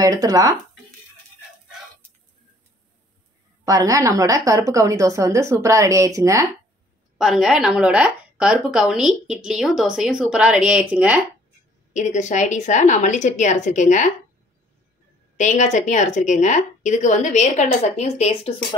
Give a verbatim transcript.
எடுத்துடலாம். பாருங்க நம்மளோட கருப்பு கவுனி தோசை வந்து சூப்பரா ரெடி ஆயிடுச்சுங்க. பாருங்க நம்மளோட கருப்பு கவுனி இட்லியும் தோசையும் சூப்பரா ரெடி ஆயிடுச்சுங்க. இதுக்கு சைடிஷா நான் மல்லி சட்னி அரைச்சிருக்கேங்க, தேங்காய் சட்னியும் அரைச்சிருக்கேங்க. இதுக்கு வந்து வேர்க்கடலை சட்னியும் டேஸ்ட் சூப்பரா